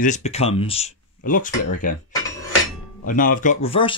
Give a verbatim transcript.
this becomes a log splitter again. And now I've got reverse